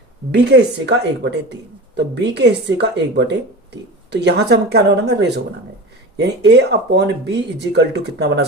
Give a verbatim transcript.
B के हिस्से का एक बटे तीन, तो बी के हिस्से का एक बटे तीन, तो यहां से हम क्या बनाएंगे, रेशो बनाएंगे, यानी ए अपॉन बी इजिकल टू कितना बना